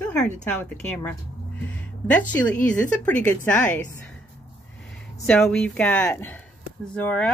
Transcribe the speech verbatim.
a little hard to tell with the camera. That's Sheila E's. It's a pretty good size. So we've got Zora.